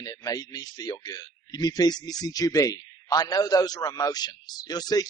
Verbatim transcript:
And it made me feel good. E me fez me sentir bem. I know those are emotions. Eu sei que